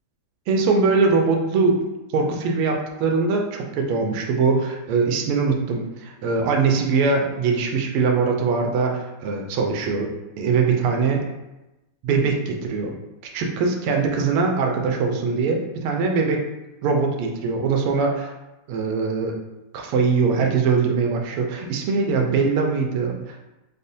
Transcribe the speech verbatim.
En son böyle robotlu korku filmi yaptıklarında çok kötü olmuştu. Bu e, ismini unuttum. E, annesi güya gelişmiş bir laboratuvarda e, çalışıyor. Eve bir tane bebek getiriyor. Küçük kız kendi kızına arkadaş olsun diye bir tane bebek robot getiriyor. O da sonra e, kafayı yiyor. Herkesi öldürmeye başlıyor. İsmi neydi ya? Bella mıydı?